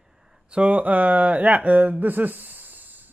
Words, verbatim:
So uh, yeah, uh, this is